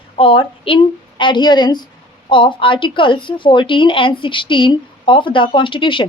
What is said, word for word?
or in adherence of Articles fourteen and sixteen of the Constitution.